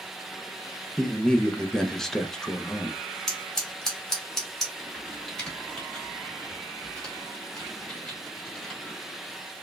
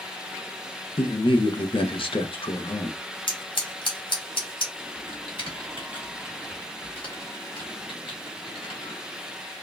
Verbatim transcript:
He immediately bent his steps toward home.